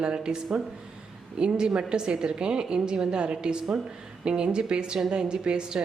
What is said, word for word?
அரை டீஸ்பூன் இஞ்சி மட்டும் சேர்த்துருக்கேன். இஞ்சி வந்து அரை டீஸ்பூன். நீங்கள் இஞ்சி பேஸ்ட் இருந்தால் இஞ்சி பேஸ்ட்டு